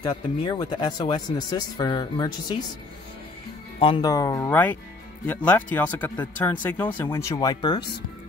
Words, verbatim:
Got the mirror with the S O S and assist for emergencies. On the right, left, you also got the turn signals and windshield wipers.